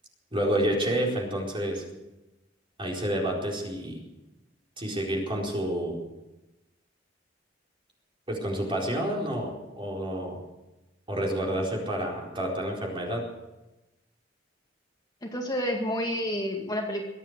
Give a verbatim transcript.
Luego ella es chef, entonces ahí se debate si, si seguir con su, pues con su pasión o, o, o resguardarse para tratar la enfermedad. Entonces es muy una película